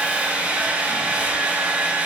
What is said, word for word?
(no speech)